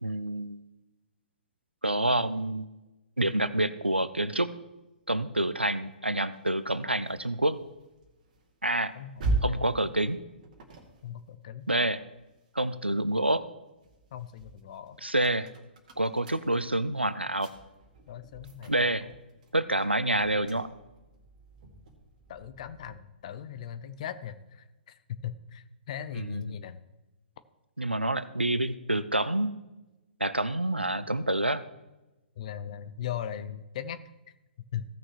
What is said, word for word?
Ừm, có, ờm, điểm đặc biệt của kiến trúc Cấm Tử Thành à, nhầm, Tử Cấm Thành ở Trung Quốc? A. Cấm thành Không có cửa kính. không có cửa kính, B. Không sử dụng gỗ. không sử dụng gỗ, C. Có cấu trúc đối xứng hoàn hảo. đối xứng hoàn D. hảo. Tất cả mái nhà đều nhọn. Tử cấm thành, tử thì liên quan tới chết nha. Thế thì gì, Ừm, gì nè? nhưng mà nó lại đi với từ cấm, là cấm à, cấm tử á. Là là vô là chết ngắt.